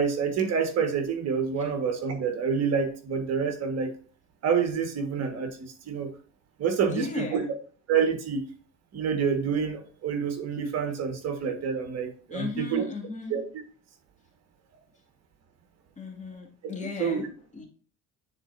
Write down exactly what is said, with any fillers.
I think Ice Spice, I think there was one of her song that I really liked, but the rest I'm like, how is this even an artist? You know, most of these people in Yeah. reality, you know, they're doing all those OnlyFans and stuff like that. I'm like, um, people. Mm-hmm. Mm-hmm. Mm-hmm. So Yeah.